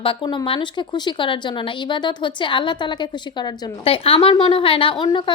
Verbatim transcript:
বা কোনো মানুষকে খুশি করার জন্য না, ইবাদত হচ্ছে আল্লাহ তাআলাকে খুশি করার জন্য। তাই আমার মনে হয় না অন্য